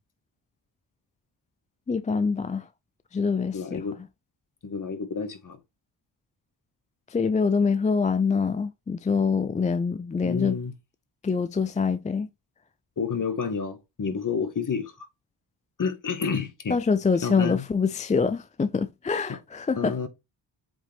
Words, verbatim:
一般吧，不是特别哪一个？喜欢。你说哪一个不太喜欢？这一杯我都没喝完呢，你就连连着嗯，给我做下一杯，我可没有怪你哦，你不喝我可以自己喝。到时候酒钱我都上班，付不起了。嗯、